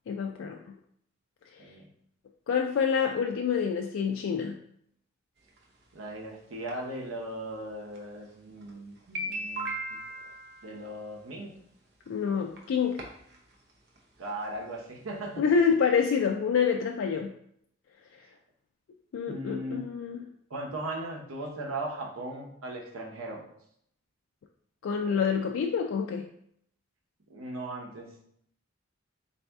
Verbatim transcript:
Eva Braun. ¿Cuál fue la última dinastía en China? La dinastía de los... de los Ming. No, Qing. Claro, algo así. Parecido, una letra falló. Mm, mm, mm. ¿Cuántos años estuvo cerrado Japón al extranjero? ¿Con lo del COVID o con qué? No, antes.